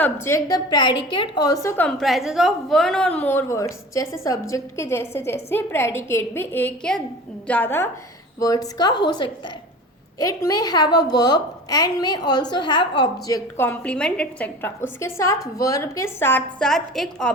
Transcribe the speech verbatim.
subject, the predicate also comprises of one or more words. जैसे subject के जैसे जैसे predicate भी एक या ज़्यादा words का हो सकता है. It may have a verb and may also have object, complement, et cetera. उसके साथ verb के साथ साथ एक